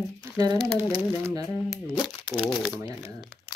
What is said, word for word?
Oh, lumayan na.